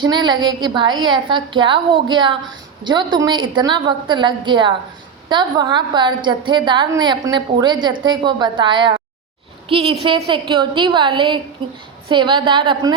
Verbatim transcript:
पूछने लगे कि भाई ऐसा क्या हो गया जो तुम्हें इतना वक्त लग गया। तब वहाँ पर जत्थेदार ने अपने पूरे जत्थे को बताया कि इसे सिक्योरिटी वाले सेवादार अपने